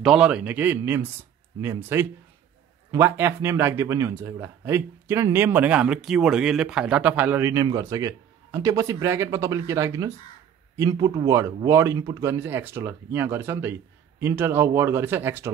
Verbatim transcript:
dollar हैन के names names है वा एफ नेम राख्दै पनि हुन्छ एउटा है किनभने नेम भनेको हाम्रो किवर्ड हो कि यसले फाइल डाटा फाइललाई रिनेम गर्छ के अनि त्यसपछि ब्र्याकेटमा तपाईले के राख्दिनुस् इनपुट वर्ड वर्ड इनपुट गर्ने चाहिँ एक्सटर्नल यहाँ गरेछ नि त इन्टर अ वर्ड गरेछ एक्सटर्नल